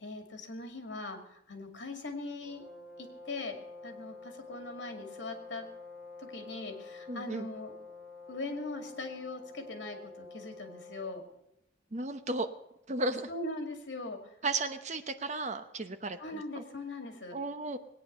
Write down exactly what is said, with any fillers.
えっと、その日は、あの、会社に行って、あの、パソコンの前に座った時に、あうんうん。の、上の下着をつけてないこと気づいたんですよ。なんと。そうなんですよ。会社に着いてから気づかれたんですか？そうなんですそうなんです。おお。